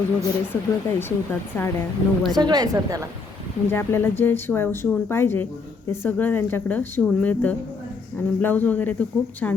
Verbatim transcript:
वगैरे सगळं काही शिवतात, साड्या, नऊवारी सगळं आहे सर त्याला. म्हणजे आपल्याला जे शिवाय शिवून पाहिजे ते सगळं त्यांच्याकडं शिवून मिळतं आणि ब्लाऊज वगैरे ते खूप छान